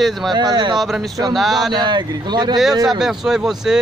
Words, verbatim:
Vai fazendo a obra missionária. Que Deus abençoe você.